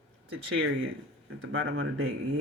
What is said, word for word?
The Chariot at the bottom of the deck.